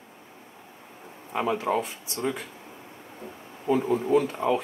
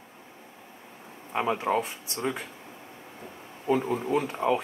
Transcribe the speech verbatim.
Einmal drauf, zurück und und und auch